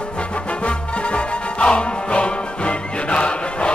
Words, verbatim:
(no speech)